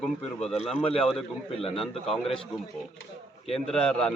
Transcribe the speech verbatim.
ಗುಂಪು ಇರ್ಬೋದಲ್ಲ, ನಮ್ಮಲ್ಲಿ ಯಾವುದೇ ಗುಂಪಿಲ್ಲ. ನಂದು ಕಾಂಗ್ರೆಸ್ ಗುಂಪು. ಕೇಂದ್ರ